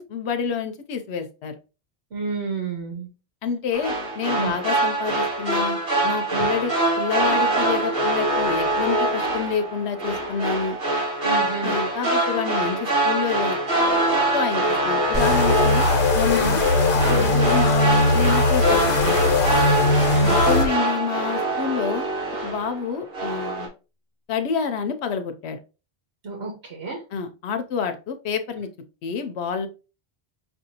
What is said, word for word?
బడిలో నుంచి తీసివేస్తారు. హ్మ్. అంటే నేను బాగా సంపాదిస్తున్నాను. నా పిల్లడి పిల్లవాడికి లేదా పిల్లకి ఎటువంటి కష్టం లేకుండా చూస్తున్నాను. హుహు. ఆహ్, కాబట్టి వాడిని మంచి స్కూల్‌లో వే జాయిన్ చేశాను. ఉదాహరణకి మొన్న ఒకరోజు మా స్నేహితులతో చెప్పాననమాట. హ్మ్. ఏమైంది మా స్కూల్‌లో ఒక బాబు ఆహ్, గడియారాన్ని పగలగొట్టాడు. ఓ ఓకే. ఆ! ఆడుతూ, ఆడుతూ పేపర్‌ని చుట్టి బాల్